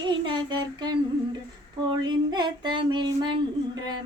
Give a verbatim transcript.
நகர் கன்று பொழிந்த தமிழ் மன்றம்